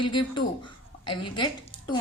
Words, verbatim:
will give two. I will get two.